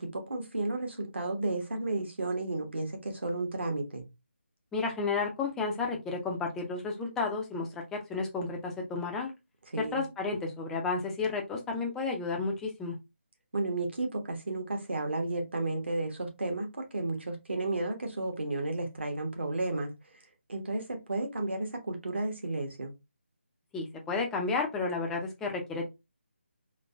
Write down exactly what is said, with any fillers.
equipo confía en los resultados de esas mediciones y no piense que es solo un trámite. Mira, generar confianza requiere compartir los resultados y mostrar qué acciones concretas se tomarán. Ser Sí. transparente sobre avances y retos también puede ayudar muchísimo. Bueno, en mi equipo casi nunca se habla abiertamente de esos temas porque muchos tienen miedo a que sus opiniones les traigan problemas. Entonces se puede cambiar esa cultura de silencio. Sí, se puede cambiar, pero la verdad es que requiere